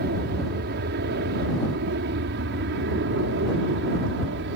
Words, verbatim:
(no speech)